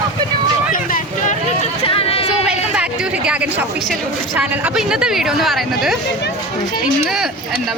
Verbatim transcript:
So welcome back to ഹൃദയാഗൻസ് official YouTube channel. അപ്പോൾ ഇന്നത്തെ video എന്ന് പറയുന്നത് ഇന്ന് എന്താ